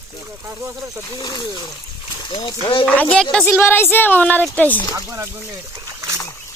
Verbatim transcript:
আগে একটা সিলভার আইছে, এখন আর একটা আইছে।